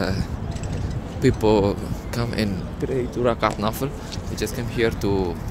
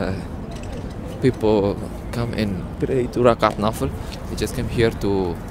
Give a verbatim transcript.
Uh, people come and pray to Rakat Nafl. They just came here to